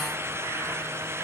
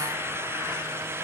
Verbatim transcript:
(no speech)